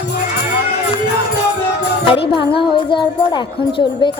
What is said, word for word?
গাড়ি ভাঙা হয়ে যাওয়ার পর এখন চলবে